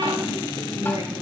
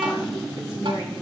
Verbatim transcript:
Yeah.